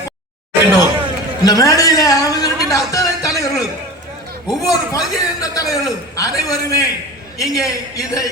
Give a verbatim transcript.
இந்த மேடையிலே அமர்ந்திருக்கின்ற அத்தனை தலைவர்களும் ஒவ்வொரு பகுதியில் இருந்த தலைவர்களும் அனைவருமே இங்கே இதை